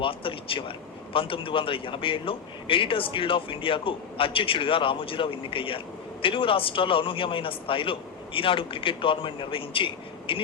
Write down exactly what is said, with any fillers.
వార్తలు ఇచ్చేవారు. పంతొమ్మిది వందల ఎనభై ఏడులో ఎడిటర్స్ గిల్డ్ ఆఫ్ ఇండియాకు అధ్యక్షుడిగా రామోజీరావు ఎన్నికయ్యారు. తెలుగు రాష్ట్రాల్లో అనూహ్యమైన స్థాయిలో ఈనాడు క్రికెట్ టోర్నమెంట్ నిర్వహించి